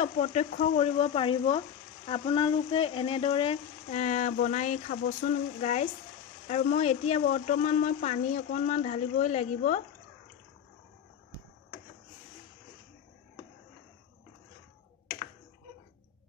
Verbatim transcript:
প্ৰত্যক্ষ কৰিব পাৰিব আপোনালোকে এনেদৰে বনাই খাবচোন গাইস আৰু মই এতিয়া বৰ্তমান মই পানী অকনমান ঢালিবই লাগিব